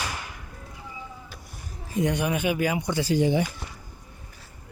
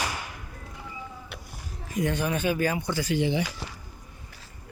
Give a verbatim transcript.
এই যে অনেকে ব্যায়াম করতেছে জায়গায়।